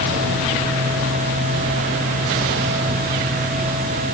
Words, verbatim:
(no speech)